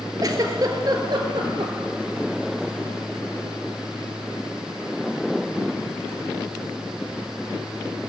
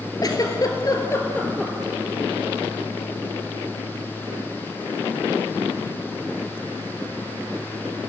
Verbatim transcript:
(no speech)